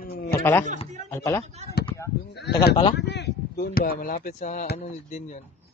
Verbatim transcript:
Al pala? Al pala? Tagal pala? Doon ba? Malapit sa ano din yan.